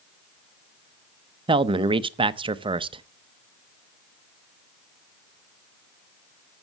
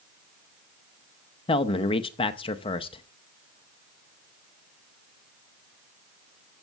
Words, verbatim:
Feldman reached Baxter first.